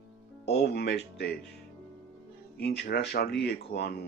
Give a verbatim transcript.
Ով մեր Տեր, ինչ հրաշալի է քո անունը,